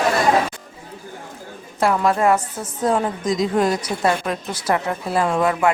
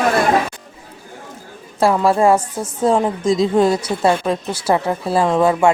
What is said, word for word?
তা আমাদের আস্তে আস্তে অনেক দেরি হয়ে গেছে, তারপর একটু স্টার্টার খেলাম। এবার